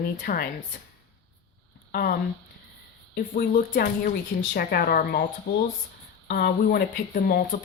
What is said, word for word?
many times. Um, if we look down here, we can check out our multiples. Uh, we want to pick the multiple